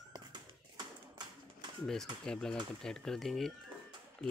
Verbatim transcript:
Base का cap लगा कर टाइट कर देंगे।